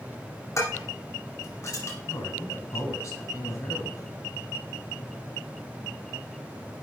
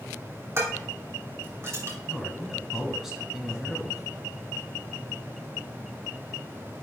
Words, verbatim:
Alright, we got power stepping with her.